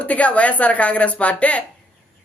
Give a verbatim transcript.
పూర్తిగా వైఎస్ఆర్ కాంగ్రెస్ పార్టీ